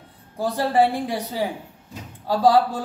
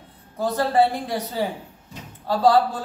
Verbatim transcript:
कौशल dining restaurant. अब आप बोलो